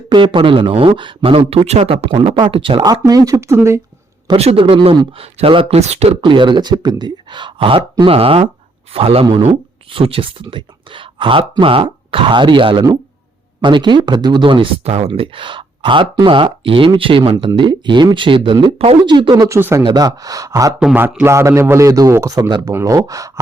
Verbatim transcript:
చెప్పే పనులను మనం తూచా తప్పకుండా పాటించాలి. ఆత్మ ఏం చెప్తుంది? పరిశుద్ధ గ్రంథం చాలా క్లిస్టర్ క్లియర్గా చెప్పింది. ఆత్మ ఫలమును సూచిస్తుంది. ఆత్మ కార్యాలను మనకి ప్రతిధ్వనిస్తూ ఉంది. ఆత్మ ఏమి చేయమంటుంది, ఏమి చేయొద్దంది పౌలు జీవితంలో చూసాం కదా. ఆత్మ మాట్లాడనివ్వలేదు ఒక సందర్భంలో,